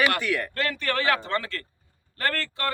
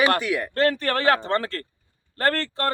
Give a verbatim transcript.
ਬੇਨਤੀ ਹੈ ਬੇਨਤੀ ਹੈ ਬਈ ਹੱਥ ਬੰਨ ਕੇ ਲੈ ਵੀ